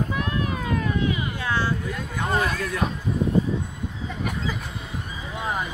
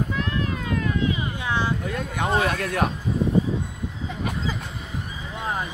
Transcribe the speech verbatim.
呀，有冇啊，記住啊？